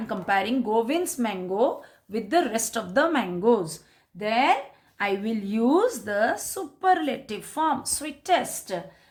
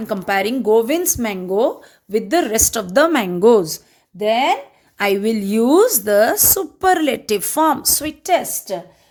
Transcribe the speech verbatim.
comparing Govind's mango with the rest of the mangoes. Then I will use the superlative form, sweetest.